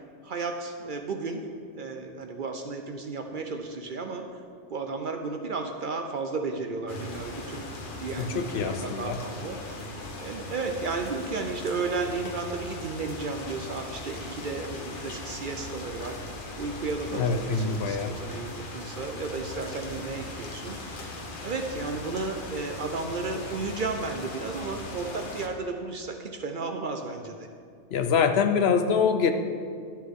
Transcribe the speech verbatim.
hayat e, bugün, e, hani bu aslında hepimizin yapmaya çalıştığı şey ama bu adamlar bunu birazcık daha fazla beceriyorlar. Yani çok iyi aslında. Evet, yani yani işte öğlenleyin ben tabii ki dinleneceğim diyor, saat işte ikide klasik siestaları var. Uykuya da evet, bizim bayağı. Ya da istersen yemeğe gidiyorsun. Evet, yani buna e, adamlara uyuyacağım ben de biraz ama ortak bir yerde de buluşsak hiç fena olmaz bence de. Ya zaten biraz da o